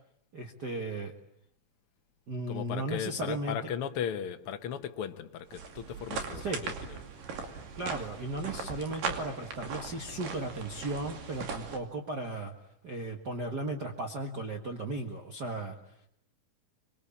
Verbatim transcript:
este, Como para no que, para, para que necesariamente, no te, para que no te cuenten, para que tú te formes tu sí, propia opinión. claro, y no necesariamente para prestarle así súper atención, pero tampoco para eh, ponerle mientras pasas el coleto el domingo. O sea,